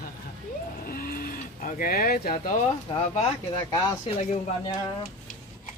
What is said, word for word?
Oke, jatuh. Gak apa, kita kasih lagi umpannya.